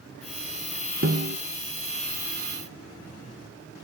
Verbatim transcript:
(no speech)